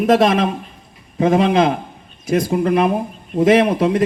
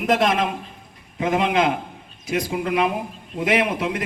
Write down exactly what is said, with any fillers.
బృందగానం ప్రథమంగా చేసుకుంటున్నాము. ఉదయం తొమ్మిది